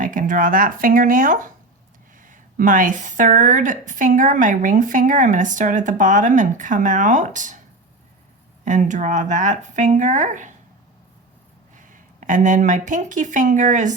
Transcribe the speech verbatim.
I can draw that fingernail. My third finger, my ring finger, I'm going to start at the bottom and come out and draw that finger. And then my pinky finger is